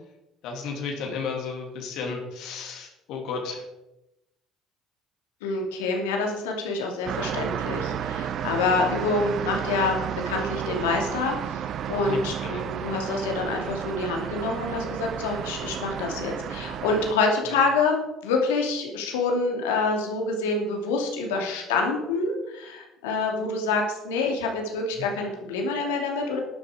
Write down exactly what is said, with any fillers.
Das ist natürlich dann immer so 'n bisschen oh Gott. Hm, okay. Ja, das ist natürlich auch sehr verständlich. Aber Übung macht ja bekanntlich den Meister und du du hast das ja dann einfach so in die Hand genommen und hast gesagt: „So, ich ich mache das jetzt.“ Und heutzutage wirklich schon, äh, so gesehen bewusst überstanden, äh, wo du sagst: „Ne, ich habe jetzt wirklich gar keine Probleme da mehr damit“, oder